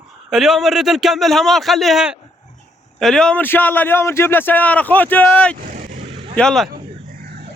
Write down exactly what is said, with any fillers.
اليوم نريد نكملها ما نخليها. اليوم ان شاء الله اليوم نجيب له سيارة خوتي. يلا